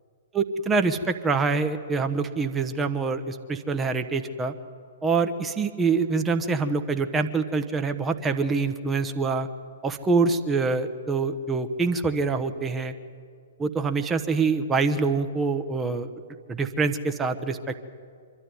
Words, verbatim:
तो इतना रिस्पेक्ट रहा है हम लोग की विज़डम और स्पिरिचुअल हेरिटेज का, और इसी इ विज़डम से हम लोग का जो टेंपल कल्चर है बहुत हेवीली इन्फ्लुएंस हुआ। ऑफ कोर्स अ, तो जो किंग्स वगैरह होते हैं, वो तो हमेशा से ही वाइज़ लोगों को अ, डिफरेंस के साथ रिस्पेक्ट